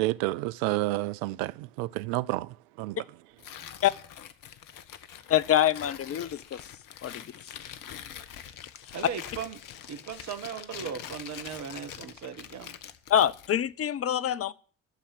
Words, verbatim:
later, uh, sometime. Okay, no problem. Don't worry. Yeah, that time and we will discuss what it is. അല്ല ഇപ്പം ഇപ്പം സമയമുണ്ടല്ലോ, അപ്പം തന്നെ വേണേ സംസാരിക്കാം. ആ ട്രീറ്റിയും ബ്രദറെ